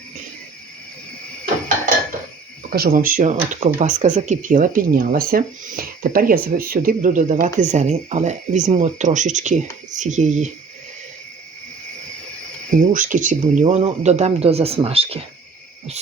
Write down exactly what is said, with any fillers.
Покажу вам, що от ковбаска закипіла, піднялася. Тепер я сюди буду додавати зелень, але візьму трошечки цієї юшки чи бульйону, додам до засмажки.